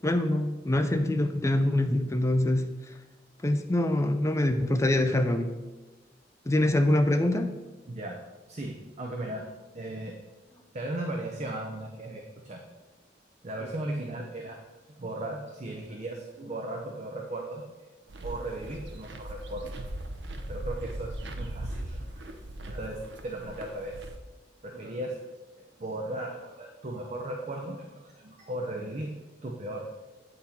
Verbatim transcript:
Bueno, no, no he sentido que tenga algún efecto, entonces, pues no, no me importaría dejarlo a mí. ¿Tú tienes alguna pregunta? Ya, sí, aunque mira, eh, te haré una variación a una que escuchar. La versión original era borrar, si elegirías borrar tu peor recuerdo o revivir tu mejor recuerdo. Pero creo que eso es muy fácil. Entonces te lo planteo al revés. ¿Preferirías borrar tu mejor recuerdo o revivir tu peor?